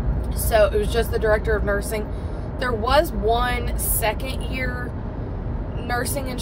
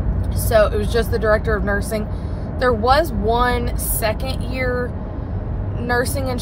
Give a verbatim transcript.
So it was just the director of nursing. There was one second year nursing